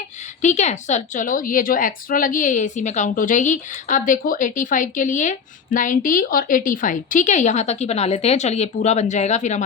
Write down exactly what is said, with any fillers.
ठीक है सर। चलो ये जो एक्स्ट्रा लगी है ये इसी में काउंट हो जाएगी। अब देखो पचासी के लिए नब्बे और पचासी, ठीक है, यहाँ तक ही बना लेते हैं। चलिए पूरा बन जाएगा फिर हमारा